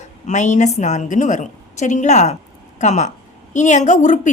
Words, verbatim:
Minus நான்குன்னு வரும். சரிங்களா? Comma. இனி அங்கே உறுப்பு